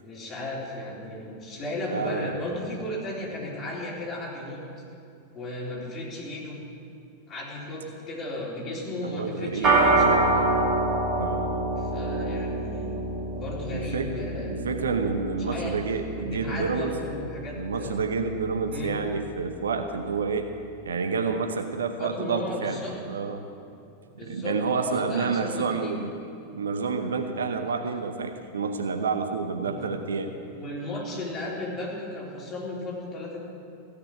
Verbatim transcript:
مش عارف يعني، مش لاقي لها مبرر. برضه في كوره تانيه كانت عاليه كده، قعد ينط وما بيفردش ايده، قعد يتنطط كده بجسمه وما بيفردش ايده. فيعني برضه غريب الفكرة آه، الفكرة إن مش الماتش ده عارف، جه جه بيتعادلوا لبيراميدز. حاجات. الماتش ده جه لبيراميدز يعني امم في, في وقت اللي هو إيه، يعني جالهم مكسب كده في وقت وقت ان ضغط هما فعلا. بالظبط، اه لأن هو بالظبط أصلا قبلها ده مرزوع من صفقتين. مرزوع من البنك الأهلي أربعة اتنين لو فاكر الماتش اللي قبلها على طول قبلها بثلاث أيام. والماتش اللي قبل البنك كان خسران من فاركو ثلاثة.